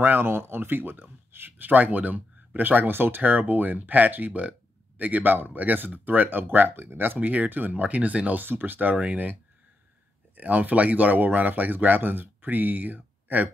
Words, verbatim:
around on, on the feet with them, striking with them. But their striking was so terrible and patchy, but they get by them. I guess it's the threat of grappling. And that's going to be here too. And Martinez ain't no super stutter or anything. I don't feel like he's all that well around. I feel like his grappling's pretty, have